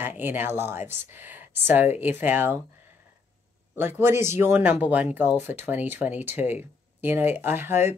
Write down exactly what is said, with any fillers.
uh, in our lives. So if our, like, what is your number one goal for twenty twenty-two? You know, I hope